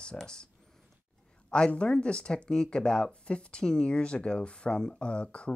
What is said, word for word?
process. I learned this technique about fifteen years ago from a